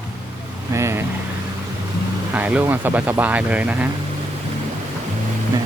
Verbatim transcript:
นี่ถ่ายรูปกันสบายๆเลยนะฮะ